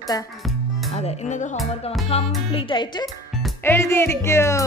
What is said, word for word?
അതെ, ഇന്നത്തെ ഹോംവർക്ക് അവൻ കംപ്ലീറ്റ് ആയിട്ട് എഴുതിയിരിക്കും.